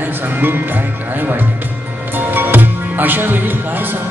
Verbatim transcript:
सांगू काय काय वाटेल अशा वेळी काय सांगू.